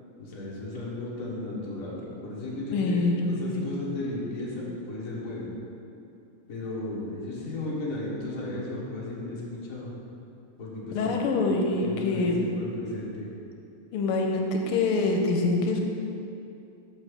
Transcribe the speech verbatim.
O sea, eso es algo tan natural. Por eso es que yo diría que todas esas cosas de limpieza puede ser bueno. Pero ellos sí se vuelven adictos a eso, algo así he escuchado. Porque pues tampoco Claro, y lo ponen así que súper presente. imagínate que dicen que